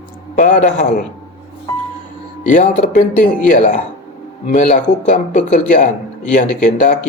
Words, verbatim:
Padahal yang terpenting ialah melakukan pekerjaan yang dikehendaki